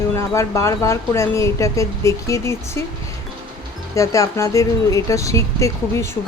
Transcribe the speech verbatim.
দেখুন আবার বারবার করে আমি এইটাকে দেখিয়ে দিচ্ছি যাতে আপনাদের এটা শিখতে খুবই সুবিধা